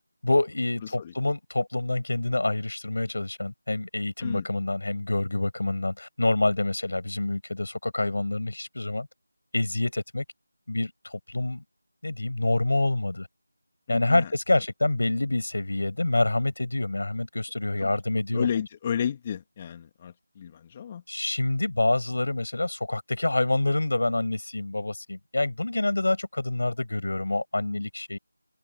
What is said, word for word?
Bu, iii, Bunu sorayım. toplumun toplumdan kendini ayrıştırmaya çalışan hem eğitim Hımm. bakımından hem görgü bakımından normalde mesela bizim ülkede sokak hayvanlarını hiçbir zaman eziyet etmek bir toplum, ne diyeyim, normu olmadı. Yani Hımm, yani, herkes evet. gerçekten belli bir seviyede merhamet ediyor, merhamet gösteriyor, Tabii ki, yardım tabii. ediyor. Öyleydi, öyleydi yani. Artık değil bence ama. Şimdi bazıları mesela sokaktaki hayvanların da ben annesiyim, babasıyım. Yani bunu genelde daha çok kadınlarda görüyorum o annelik şeyi.